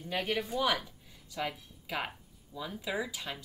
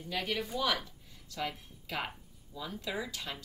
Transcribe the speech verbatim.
negative one. So I got one third times